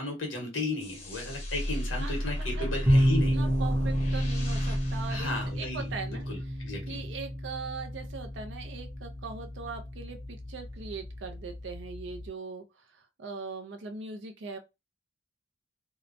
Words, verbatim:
इंसानों पे जमते ही नहीं है। वो ऐसा लगता है कि इंसान तो हाँ, इतना मतलब कैपेबल है ही नहीं। इतना परफेक्ट तो नहीं हो सकता। और एक हाँ, एक वही होता है ना बिल्कुल, कि एग्ज़ैक्टली। एक अ, जैसे होता है ना, एक कहो तो आपके लिए पिक्चर क्रिएट कर देते हैं ये जो अ, मतलब म्यूजिक है,